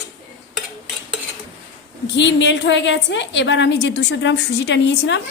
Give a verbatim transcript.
ঘি মেল্ট হয়ে গেছে। এবার আমি যে দুশো গ্রাম সুজিটা নিয়েছিলাম